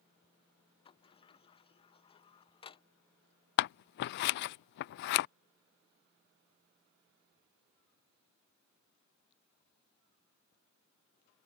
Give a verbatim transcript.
(no speech)